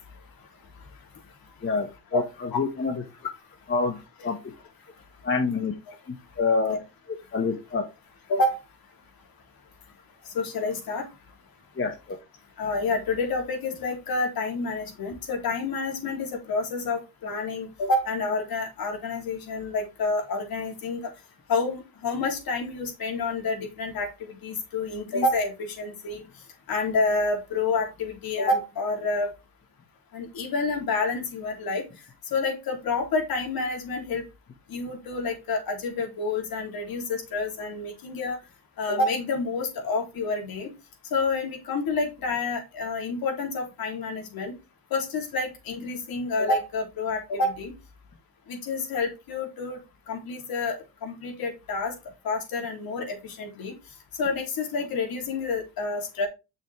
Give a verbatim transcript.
Yeah, so uh, we gonna discuss about topic time management uh, shall we start? So shall I start? Yes, sir. Uh, yeah, today topic is like uh, time management. So time management is a process of planning and orga- organization, like uh, organizing how how much time you spend on the different activities to increase the efficiency and uh, proactivity and or uh, and even uh, balance your life. So like a proper time management help you to like uh, achieve your goals and reduce the stress and making a uh, make the most of your day. So when we come to like ti- uh, importance of time management, first is like increasing uh, like uh, proactivity, which is help you to complete a complete a task faster and more efficiently. So next is like reducing the uh, stress